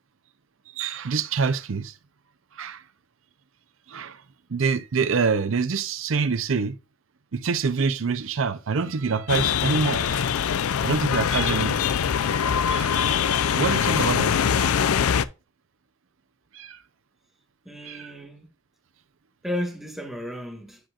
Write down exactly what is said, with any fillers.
This child's case, they, they, uh, there's this saying they say, it takes a village to raise a child. I don't think it applies anymore. I don't think it applies anymore. What do you think about that? Mm, parents this time around.